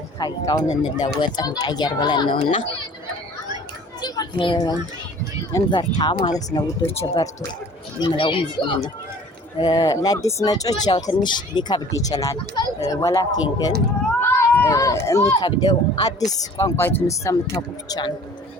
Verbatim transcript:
ሀቂቃውን እንለወጥ እንቀየር ብለን ነው እና እንበርታ ማለት ነው ውዶች፣ በርቱ የምለው ነው። ለአዲስ መጮች ያው ትንሽ ሊከብድ ይችላል። ወላኪን ግን የሚከብደው አዲስ ቋንቋይቱን እስከምታውቁ ብቻ ነው።